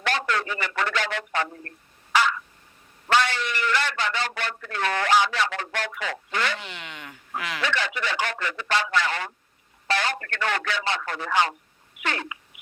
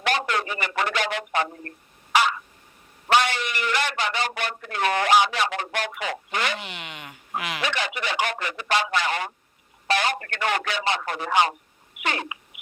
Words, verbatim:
also in a polygamous family. Ah, my rival don't born three, oh, I mean, I was born four. Mm. Mm. Look at the complex, pass my own. My own picking will get mad for the house. See,